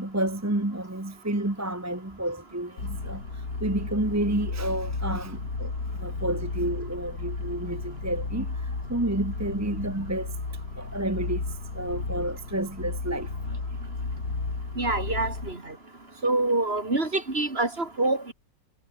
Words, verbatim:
person uh, means feel calm and positive means uh, we become very uh, calm uh, uh, positive uh, due to music therapy. So music therapy is the best remedies uh, for a stressless life. Yeah, yes, Nehal. So uh, music give us a hope